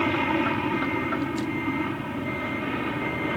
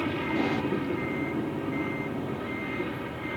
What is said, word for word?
(no speech)